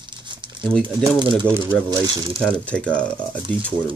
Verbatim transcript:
And we then we're going to go to Revelations. We kind of take a, a detour to